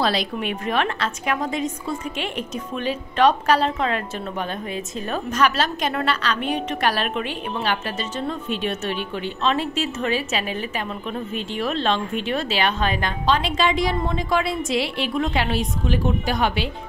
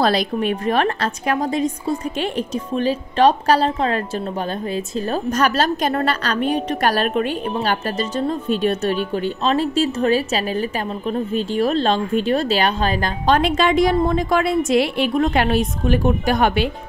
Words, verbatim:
আসসালামু এভরিওয়ান, আজকে আমাদের স্কুল থেকে একটি ফুলের টপ কালার করার জন্য বলা হয়েছিল। ভাবলাম কেননা আমিও একটু কালার করি এবং আপনাদের জন্য ভিডিও তৈরি করি। অনেক দিন ধরে চ্যানেলে তেমন কোনো ভিডিও লং ভিডিও দেয়া হয় না। অনেক গার্ডিয়ান মনে করেন যে এগুলো কেন স্কুলে করতে হবে,